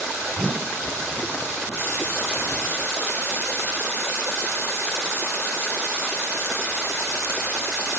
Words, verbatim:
(no speech)